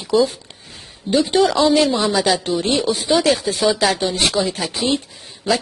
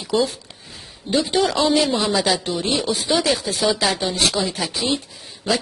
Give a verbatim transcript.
گفت دکتر عامر محمد الدوری استاد اقتصاد در دانشگاه تکریت و